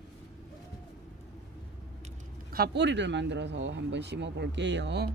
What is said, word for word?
갓보리를 만들어서 한번 심어 볼게요.